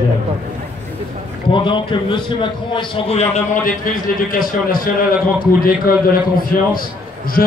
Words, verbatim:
Pendant que M. Macron et son gouvernement détruisent l'éducation nationale à grands coups d'école de la confiance, je